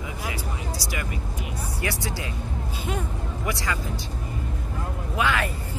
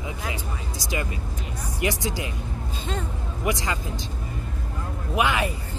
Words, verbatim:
Okay. That's why. Disturbing. Yes. Yesterday. What's happened? Why?